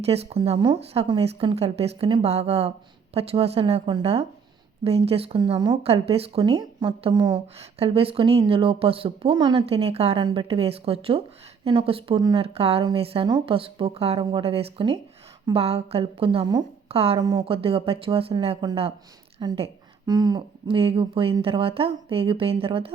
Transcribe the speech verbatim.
వేయించేసుకుందాము. సగం వేసుకొని కలిపేసుకుని బాగా పచ్చివాసన లేకుండా వేయించేసుకుందాము. కలిపేసుకొని మొత్తము కలిపేసుకొని ఇందులో పసుపు మనం తినే కారాన్ని బట్టి వేసుకోవచ్చు. నేను ఒక స్పూన్నర కారం వేసాను. పసుపు కారం కూడా వేసుకుని బాగా కలుపుకుందాము. కారము కొద్దిగా పచ్చివాసన లేకుండా అంటే వేగిపోయిన తర్వాత వేగిపోయిన తర్వాత